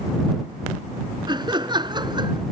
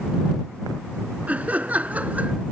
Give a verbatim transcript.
(no speech)